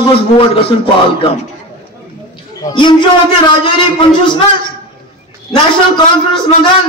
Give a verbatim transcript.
boat गसन Pahalgam Yama Rajouri पुंछस national conference मंगान